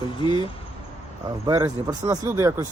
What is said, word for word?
Тоді в березні. Просто нас люди якось